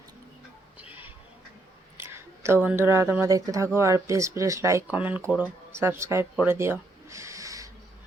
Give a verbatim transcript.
তো বন্ধুরা তোমরা দেখতে থাকো আর প্লিজ প্লিজ লাইক কমেন্ট করো, সাবস্ক্রাইব করে দিও।